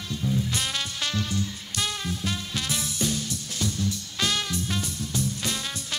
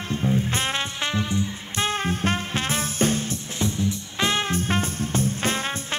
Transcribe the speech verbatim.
(no speech)